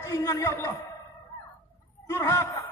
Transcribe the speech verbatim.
Ingat ya Allah, curhat